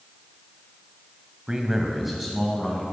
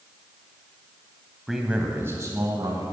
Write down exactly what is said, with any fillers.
Green River is a small rocky